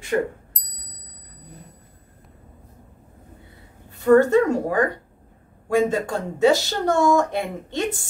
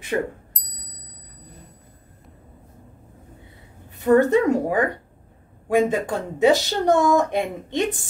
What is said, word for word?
true. Furthermore, when the conditional and its